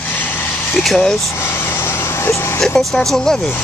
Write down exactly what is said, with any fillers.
because they don't start till eleven.